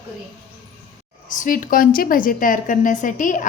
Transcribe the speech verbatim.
sweet कॉर्नचे भजे तयार करण्यासाठी